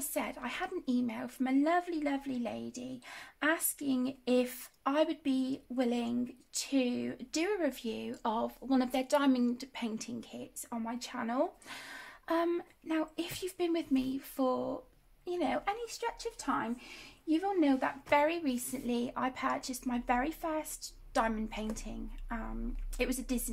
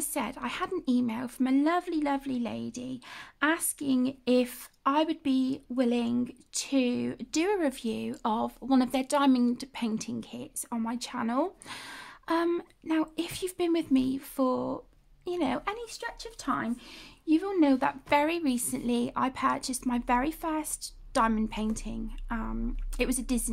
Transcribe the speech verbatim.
said, I had an email from a lovely, lovely lady asking if I would be willing to do a review of one of their diamond painting kits on my channel. Um, now, if you've been with me for, you know, any stretch of time, you will know that very recently I purchased my very first diamond painting. Um, it was a Disney